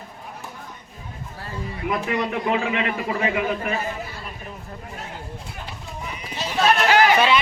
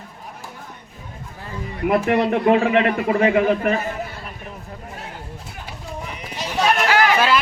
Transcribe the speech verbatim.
ಮತ್ತೆ ಒಂದು ಗೋಲ್ಡನ್ ಗಾಡಿ ಎತ್ತು ಕೊಡ್ಬೇಕಾಗತ್ತೆ.